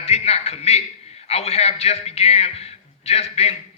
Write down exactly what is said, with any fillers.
did not commit. I would have just began, just been